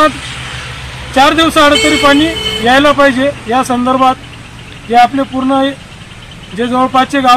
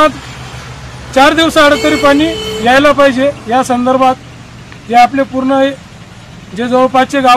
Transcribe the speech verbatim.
चार दिवसाआड तरी पाणी यायला पाहिजे। या संदर्भात जे आपले पूर्ण जे जवळपासचे गाव